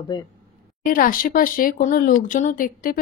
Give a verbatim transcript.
হবে। এর আশেপাশে কোনো লোকজনও দেখতে